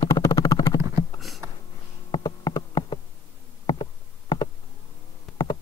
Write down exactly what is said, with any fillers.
(no speech)